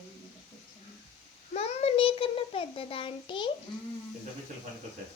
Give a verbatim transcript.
మమ్మ నీకన్నా పెద్దదా ఆంటీ?